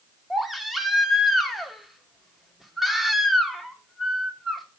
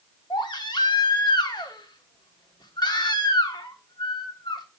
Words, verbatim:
(no speech)